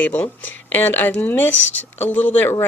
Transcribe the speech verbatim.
table, and I've missed a little bit right